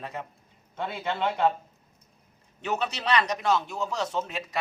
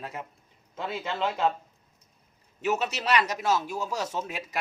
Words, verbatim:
นะครับตอนนี้จันร้อยกับอยู่กับทีมงานครับพี่น้องอยู่อำเภอสมเด็จ